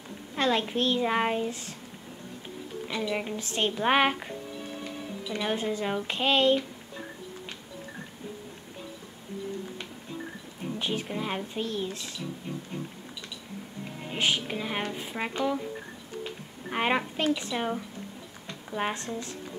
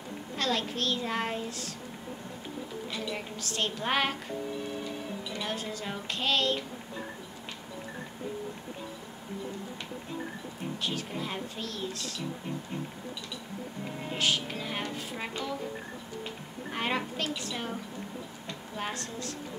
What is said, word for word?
I like these eyes. And they're gonna stay black. The nose is okay. And she's gonna have these. Is she gonna have a freckle? I don't think so. Glasses.